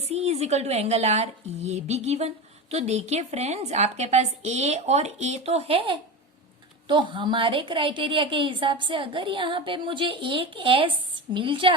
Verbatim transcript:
C is equal to angle R, ये भी given. तो देखिए फ्रेंड्स, आपके पास A और A तो है, तो हमारे क्राइटेरिया के हिसाब से अगर यहाँ पे मुझे एक S मिल जाए